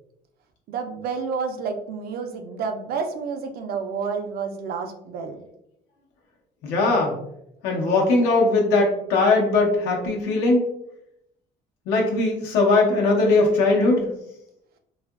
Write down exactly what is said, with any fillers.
The bell was like music. The best music in the world was Last Bell. Yeah, and walking out with that tired but happy feeling, like we survived another day of childhood.